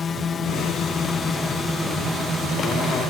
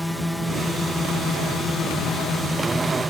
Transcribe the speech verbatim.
(no speech)